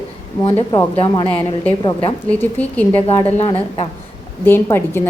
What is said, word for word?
മോൻ്റെ പ്രോഗ്രാമാണ്, annual day programme. Little ഫീ Kinder ഗാർഡനിലാണ് കേട്ടോ ദേൻ പഠിക്കുന്നത്.